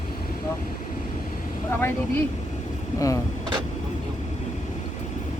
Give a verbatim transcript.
เอาไว้ดีๆเออ